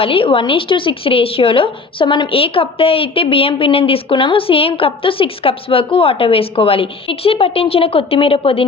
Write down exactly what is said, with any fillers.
One is to six రేషియోలో. So మనం ఏ కప్తో అయితే బియ్యం పిండిని తీసుకున్నామో సేమ్ కప్తో సిక్స్ కప్స్ వరకు వాటర్ వేసుకోవాలి. మిక్సీ పట్టించిన కొత్తిమీర పొదిని